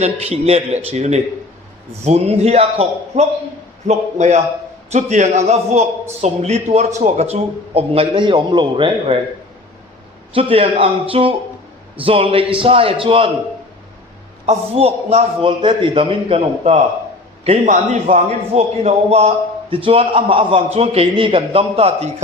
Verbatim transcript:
นั้นผีเล็ดเลยชีนี่วุ่นเฮียขกพลกพลกไงอะจุดเตียงอังก็พวกสมลิตัวชั่วกับจูอมไงได้ที่อมโหลแรงแรงจุดเตียงอังจูโจลในอิสราเอลจวนอาพวกน่าวัวเตติดามินกันองตาเกี่ยมานี่วางอินพวกกินเอาว่าที่จวนอามาวังจวนเกี่ยนี่กันดำตาตี